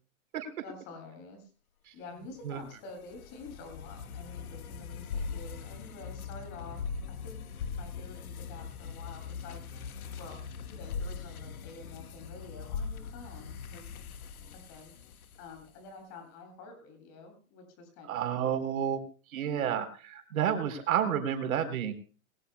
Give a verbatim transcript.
That's hilarious. Yeah, music apps though, they've changed a lot. I think within the recent years. I think I started off, I think my favorite music app for a while, besides, well, you know, originally was A M F M Radio on your phone, was a thing. Um, and then I found iHeartRadio, which was kind of cool. Oh, yeah. That was I remember that being